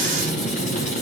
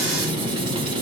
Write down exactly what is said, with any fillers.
(no speech)